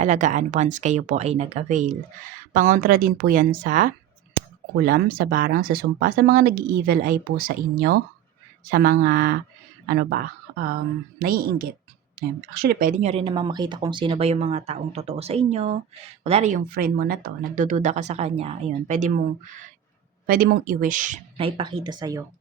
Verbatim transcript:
alagaan once kayo po ay nag-avail. Pangontra din po yan sa kulam, sa barang, sa sumpa, sa mga nag-evil eye po sa inyo, sa mga ano ba, um, naiinggit. Actually, pwede nyo rin naman makita kung sino ba yung mga taong totoo sa inyo. Wala rin yung friend mo na to, nagdududa ka sa kanya, ayun, pwede mong, pwede mong i-wish na ipakita sa'yo